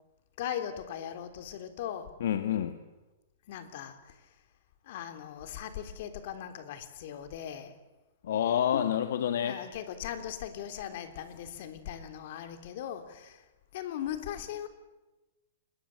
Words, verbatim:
ガイドとかやろうとすると、うんうん、なんかあのサーティフィケートかなんかが必要で、ああなるほどね。結構ちゃんとした業者じゃないとダメですみたいなのはあるけど、でも昔